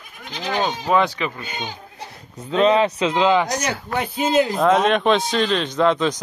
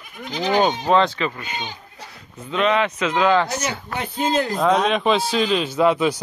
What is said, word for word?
О, Васька пришел. Здрасте, здрасте. Олег Васильевич. Олег да? Васильевич, да, то есть.